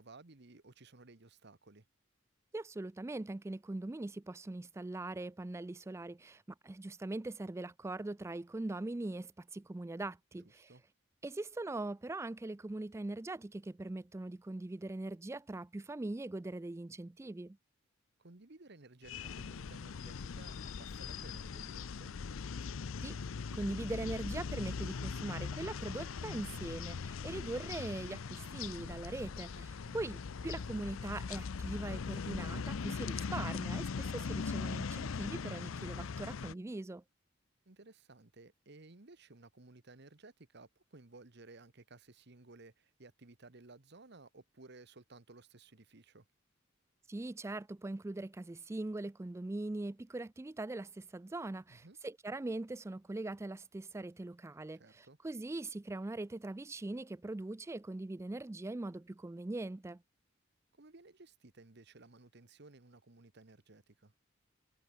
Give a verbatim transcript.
rinnovabili o ci sono degli ostacoli? Sì, assolutamente, anche nei condomini si possono installare pannelli solari, ma eh, giustamente serve l'accordo tra i condomini e spazi comuni adatti. Giusto? Esistono però anche le comunità energetiche che permettono di condividere energia tra più famiglie e godere degli incentivi. Condividere energia energetica passa davvero nelle case? Sì, condividere energia permette di consumare quella prodotta insieme e ridurre gli acquisti dalla rete. Poi, più la comunità è attiva e coordinata, più si risparmia e spesso si ricevono incentivi per ogni kilowattora condiviso. Interessante. E invece una comunità energetica può coinvolgere anche case singole e attività della zona oppure soltanto lo stesso edificio? Sì, certo, può includere case singole, condomini e piccole attività della stessa zona, Mhm. se chiaramente sono collegate alla stessa rete locale. Certo. Così si crea una rete tra vicini che produce e condivide energia in modo più conveniente. Come viene gestita invece la manutenzione in una comunità energetica?